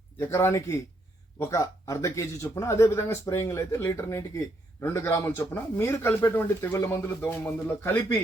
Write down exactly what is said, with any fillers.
ఎకరానికి ఒక అర్ధ కేజీ చొప్పున, అదేవిధంగా స్ప్రేయింగ్లు అయితే లీటర్ నీటికి రెండు గ్రాముల చొప్పున మీరు కలిపేటువంటి తెగుళ్ళ మందులు, దోమ మందుల్లో కలిపి